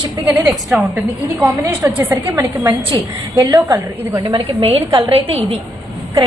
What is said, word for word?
Shipping అనేది extra ఉంటుంది. ఇది కాంబినేషన్ వచ్చేసరికి మనకి మంచి ఎల్లో కలర్, ఇదిగోండి మనకి మెయిన్ కలర్ అయితే ఇది